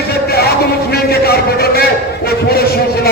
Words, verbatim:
हाथ उठने के कारपोरेटर में वो थोड़े